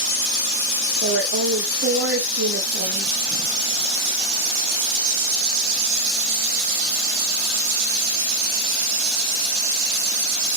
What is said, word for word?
There were only four uniforms.